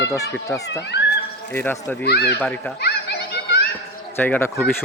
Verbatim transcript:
দশ ফিট রাস্তা, এই রাস্তা দিয়ে যে বাড়িটা, জায়গাটা খুবই